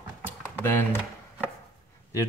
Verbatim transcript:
then